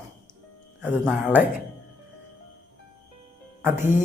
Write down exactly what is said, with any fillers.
അത് നാളെ അധീ